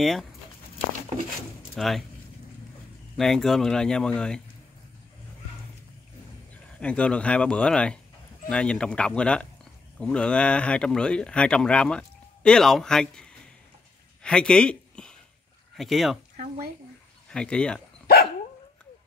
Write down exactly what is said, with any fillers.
nhé. Rồi nay ăn cơm được rồi nha mọi người, ăn cơm được hai ba bữa rồi. Nay nhìn trọng trọng rồi đó, cũng được hai trăm rưỡi hai trăm gram á, ý lộn hai hai ký hai ký không không quét hai ký à.